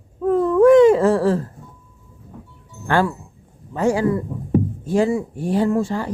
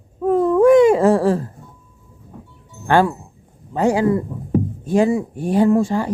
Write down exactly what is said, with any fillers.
อุ้ยเออเอออ่ะไปอันเฮียนเฮียนมูซา